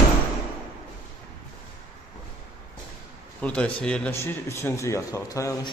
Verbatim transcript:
Burada isə yerləşir üçüncü yataq otağımız.